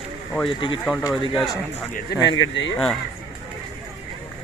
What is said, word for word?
ওই যে ticket counter ওইদিকে আছে, মেন গেট যাইয়ে। হ্যাঁ